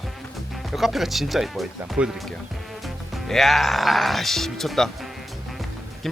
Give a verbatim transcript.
이 카페가 진짜 이뻐요. 일단 보여드릴게요. 이야 씨 미쳤다.